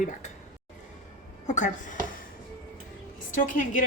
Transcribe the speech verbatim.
Be back. Okay. Still can't get it.